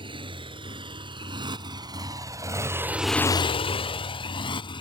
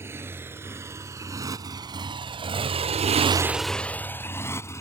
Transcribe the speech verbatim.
(no speech)